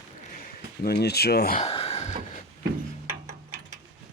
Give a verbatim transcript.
Ну нічого.